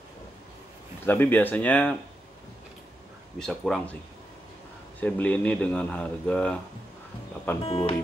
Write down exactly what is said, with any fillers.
Tapi biasanya bisa kurang sih. Saya beli ini dengan harga delapan puluh ribu.